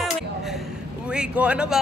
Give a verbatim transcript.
We going about